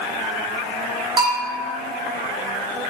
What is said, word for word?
(no speech)